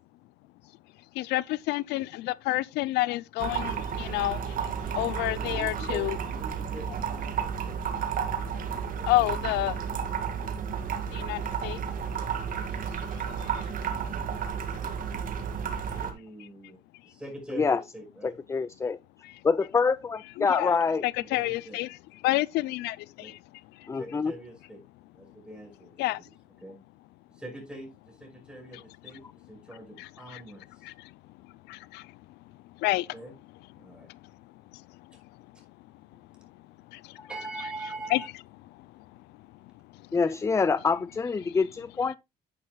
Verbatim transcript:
He's representing the person that is going, you know, over there to, oh, the, the United States. Secretary yes, of State. Right? Secretary of State. But the first one she got yeah, right. Secretary of State, but it's in the United States. Mm-hmm. Secretary of State. That's what the answer is. Yes. Okay. Secretary, the Secretary of the State is in charge of Commerce. Right. Okay. All right. Yeah, she had an opportunity to get two points.